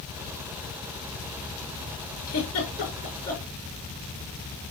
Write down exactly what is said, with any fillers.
(no speech)